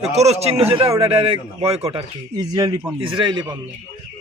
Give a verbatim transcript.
cross চিহ্ন যেটা ওটা ডাইরেক্ট বয়কট আর কি, ইসরায়েলি পণ্য ইসরায়েলি পণ্য